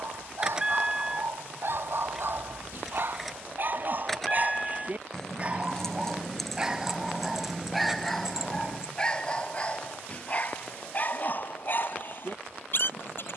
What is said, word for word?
(no speech)